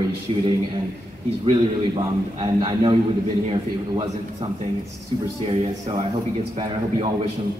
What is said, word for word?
He's shooting and he's really, really bummed, and I know he would have been here if it wasn't something super serious, so I hope he gets better. I hope you all wish him